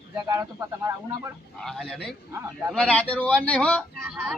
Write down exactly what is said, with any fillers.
બીજા ગાળો તો તમારે આવું ના પડે. હા લે નહીં. હા રાતે રોવાનું નહીં હો.